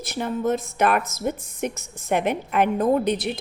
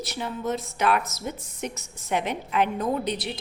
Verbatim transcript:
Each number starts with six, seven and no digit